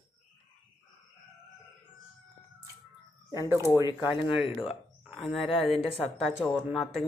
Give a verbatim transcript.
രണ്ട് കോഴിക്കാലുകൾ ഇടുക. അന്നേരം അതിൻ്റെ സത്ത ചോറിനകത്ത്